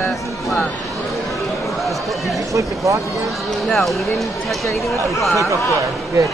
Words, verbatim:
Wow. Did you click the clock again? No, we didn't touch anything with the clock. Click up there. Good.